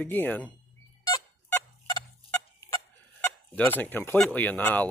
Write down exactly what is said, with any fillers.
again. Doesn't completely annihilate